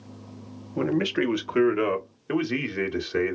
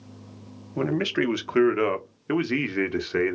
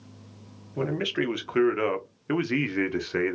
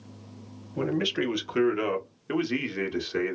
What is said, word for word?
When a mystery was cleared up, it was easy to say